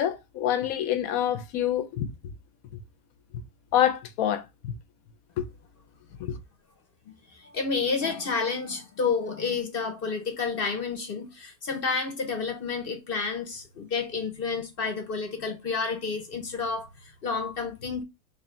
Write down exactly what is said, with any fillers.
only in a few hot spot. A major challenge, though, is the political dimension. Sometimes the development it plans get influenced by the political priorities instead of long-term thinking.